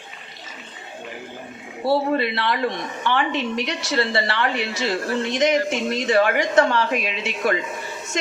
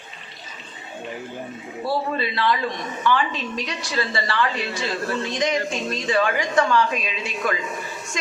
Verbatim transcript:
ஒவ்வொரு நாளும் ஆண்டின் மிகச்சிறந்த நாள் என்று உன் இதயத்தின் மீது அழுத்தமாக எழுதிக்கொள்.